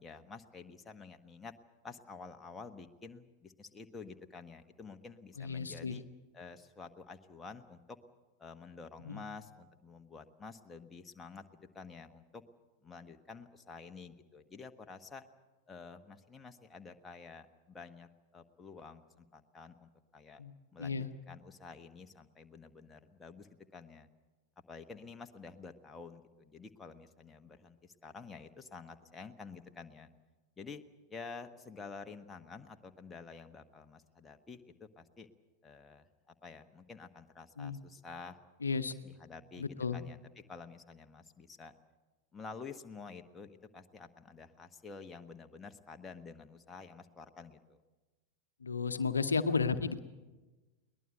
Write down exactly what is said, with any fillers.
ya Mas kayak bisa mengingat-ingat pas awal-awal bikin bisnis itu gitu kan ya. Itu mungkin Oh bisa iya menjadi, sih. eee, suatu acuan untuk, eee, mendorong Mas, untuk membuat Mas lebih semangat gitu kan ya, untuk melanjutkan usaha ini gitu. Jadi aku rasa, eee, Mas ini masih ada kayak banyak, eee, peluang, kesempatan untuk kayak Iya. melanjutkan usaha ini sampai benar-benar bagus gitu kan ya. Apalagi kan ini Mas udah dua tahun gitu. Jadi kalau misalnya berhenti sekarang ya itu sangat disayangkan gitu kan ya. Jadi ya segala rintangan atau kendala yang bakal Mas hadapi itu pasti, eee, apa ya, mungkin akan terasa Mmm, susah iya untuk sih, dihadapi gitu betul. kan ya. Tapi kalau misalnya Mas bisa melalui semua itu, itu pasti akan ada hasil yang benar-benar sepadan dengan usaha yang Mas keluarkan gitu. Duh, semoga sih aku berharapnya